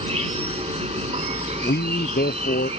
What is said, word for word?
We therefore